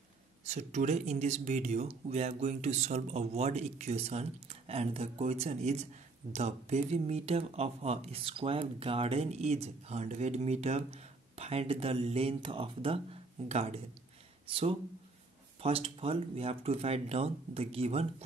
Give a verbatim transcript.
So today in this video we are going to solve a word equation, and the question is the perimeter of a square garden is one hundred meter. Find the length of the garden. So first of all we have to write down the given